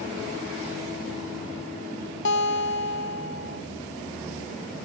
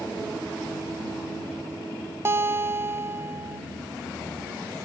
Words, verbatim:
(no speech)